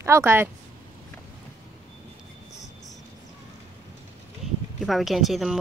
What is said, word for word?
Okay. You probably can't see them.